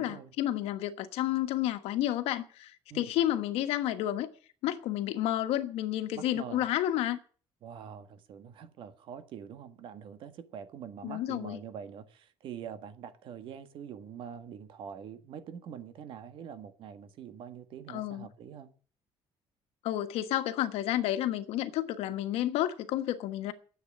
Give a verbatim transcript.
Là khi mà mình làm việc ở trong trong nhà quá nhiều á bạn, thì Ừm. khi mà mình đi ra ngoài đường ấy, mắt của mình bị mờ luôn, mình nhìn cái gì Bất nó cũng ngờ. lóa luôn mà. Wow, thật sự nó rất là khó chịu, đúng hông? Đã ảnh hưởng tới sức khỏe của mình mà mắt Đúng bị mờ rồi. như vậy nữa. Thì, ờ, bạn đặt thời gian sử dụng, ờ, điện thoại, máy tính của mình như thế nào? Ý là một ngày mình sử dụng bao nhiêu tiếng thì nó sẽ Ừ. hợp lý hơn? Ừ, thì sau cái khoảng thời gian đấy là mình cũng nhận thức được là mình nên bớt cái công việc của mình lại.